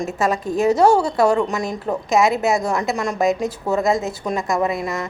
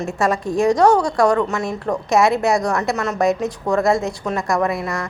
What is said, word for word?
తలకి ఏదో ఒక కవరు మన ఇంట్లో క్యారీ బ్యాగ్ అంటే మనం బయట నుంచి కూరగాయలు తెచ్చుకున్న కవర్ అయినా